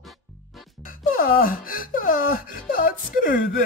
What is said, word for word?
Ah, ah, ah, screw this.